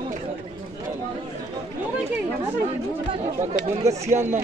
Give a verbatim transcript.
Bakın bunda siyan